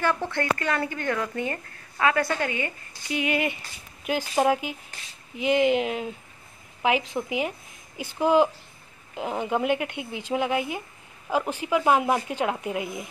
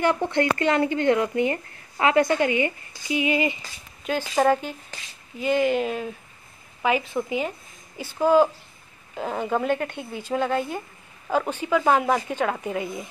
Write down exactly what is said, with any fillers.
आपको ख़रीद के लाने की भी ज़रूरत नहीं है। आप ऐसा करिए कि ये जो इस तरह की ये पाइप्स होती हैं, इसको गमले के ठीक बीच में लगाइए और उसी पर बांध बांध के चढ़ाते रहिए।